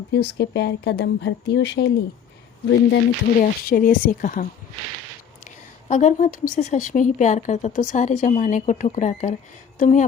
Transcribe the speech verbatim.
भी उसके प्यार का दम भरती हो शैली? वृंदा ने थोड़े आश्चर्य से कहा। अगर वह तुमसे सच में ही प्यार करता तो सारे ज़माने को ठुकरा कर तुम्हें